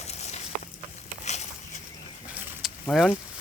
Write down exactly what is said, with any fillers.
Ngayon,